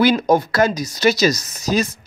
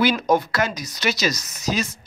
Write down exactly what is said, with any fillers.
Queen of Candy stretches his